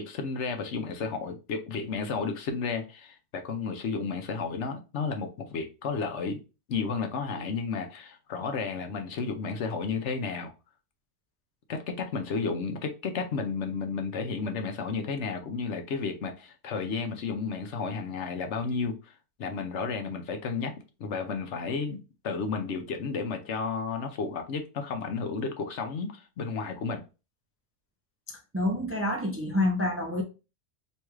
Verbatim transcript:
sinh ra và sử dụng mạng xã hội, việc, việc mạng xã hội được sinh ra và con người sử dụng mạng xã hội, nó nó là một một việc có lợi nhiều hơn là có hại, nhưng mà rõ ràng là mình sử dụng mạng xã hội như thế nào, cách cái cách mình sử dụng, cái cái cách mình mình mình mình thể hiện mình trên mạng xã hội như thế nào, cũng như là cái việc mà thời gian mình sử dụng mạng xã hội hàng ngày là bao nhiêu, là mình rõ ràng là mình phải cân nhắc và mình phải tự mình điều chỉnh để mà cho nó phù hợp nhất, nó không ảnh hưởng đến cuộc sống bên ngoài của mình. Đúng, cái đó thì chị hoàn toàn đồng ý.